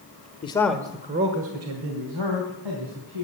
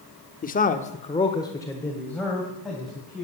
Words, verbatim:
Besides, the Caroccas, which had been reserved, had disappeared.